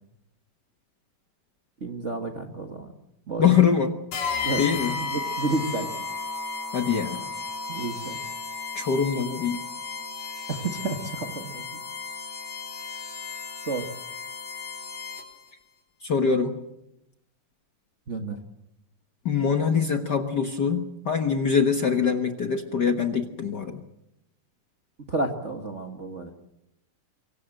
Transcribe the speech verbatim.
İmzala kanka o zaman. Boş. Doğru mu? Evet. Değil mi? Brüksel. Hadi ya. Brüksel. Çorum'dan da değil. Sor. Soruyorum. Gönder. Mona Lisa tablosu hangi müzede sergilenmektedir? Buraya ben de gittim bu arada. Prag'da o zaman bu var.